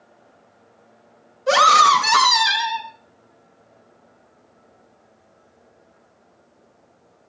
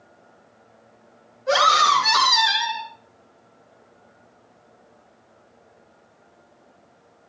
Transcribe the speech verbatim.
(no speech)